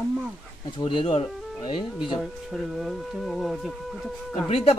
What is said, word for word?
엄마. 저리로 에 미저. 저리로 저 저. 브리다